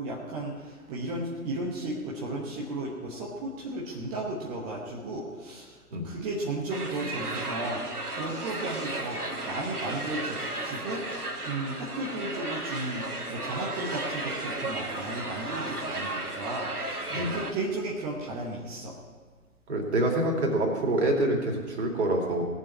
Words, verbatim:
약간 뭐 이런 이런 식 뭐 저런 식으로 뭐 서포트를 준다고 들어가지고 음. 그게 점점 더 저희가 그런 프로그램을 많이 만들어지고 음, 학교들적으로 좀 장학금 같은 것들도 많이 만들어지지 않을까. 개인적인 그런 바람이 있어. 그래, 내가 생각해도 앞으로 애들을 계속 줄 거라서